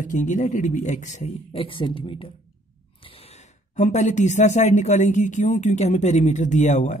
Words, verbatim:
रखेंगे let it be x है, x centimetre. हम पहले तीसरा साइड निकालेंगे, क्यों? क्योंकि हमें पेरीमीटर दिया हुआ है।